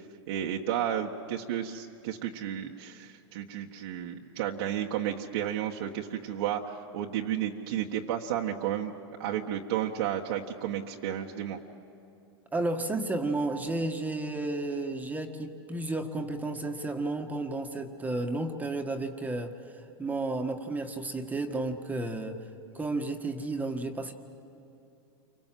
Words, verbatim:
Et, et toi, qu'est-ce que, qu'est-ce que tu, tu, tu, tu, tu as gagné comme expérience? Qu'est-ce que tu vois au début n'est- qui n'était pas ça, mais quand même, avec le temps, tu as, tu as acquis comme expérience, dis-moi. Alors, sincèrement, j'ai, j'ai, j'ai acquis plusieurs compétences, sincèrement, pendant cette euh, longue période avec euh, mon- ma première société. Donc, euh, comme je t'ai dit, donc j'ai passé